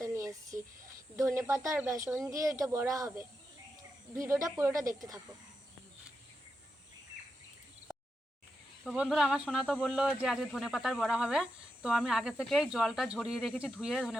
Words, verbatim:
একটা নিয়ে এসেছি, ধনে পাতা আর বেসন দিয়ে এটা বড়া হবে। ভিডিওটা পুরোটা দেখতে থাকো। তো বন্ধুরা, আমার সোনা তো বললো যে আজকে ধনে পাতার বড়া হবে, তো আমি আগে থেকেই জলটা ঝরিয়ে রেখেছি, ধুয়ে ধনে